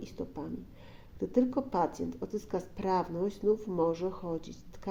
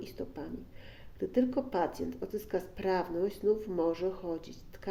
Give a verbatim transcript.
i stopami. Gdy tylko pacjent odzyska sprawność, znów może chodzić.